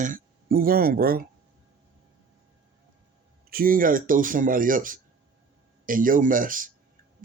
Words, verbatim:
Move on, bro. But you ain't got to throw somebody else in your mess